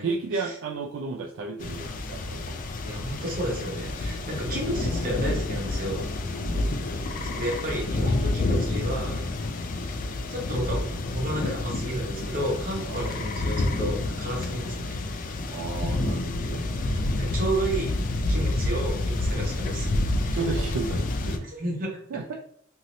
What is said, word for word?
平気であの子供たち食べてるじゃないですか。いや本当そうですよね。なんか金の自体は大好きなんですよ。でやっぱり日本の金の自はちょっと僕は僕の中で甘すぎるんですけど、韓国の金の自はちょっと辛すぎますね。ちょうどいい金の自を探してます。ちょうどいい人なんです。